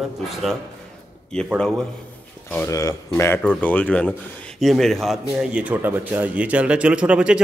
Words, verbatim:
दूसरा ये पड़ा हुआ और मैट और डोल जो है ना ये मेरे हाथ में है। ये छोटा बच्चा ये चल रहा है। चलो छोटा बच्चा